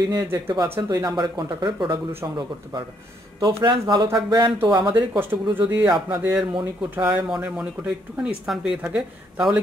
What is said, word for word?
স্ক্রিনে দেখতে পাচ্ছেন, তো এই নাম্বারে কন্ট্যাক্ট করে প্রোডাক্টগুলো সংগ্রহ করতে পারবেন। তো ফ্রেন্ডস ভালো থাকবেন। তো আমাদের এই কষ্টগুলো যদি আপনাদের মণিকোঠায় মনের মণিকোঠায় একটুখানি স্থান পেয়ে থাকে তাহলে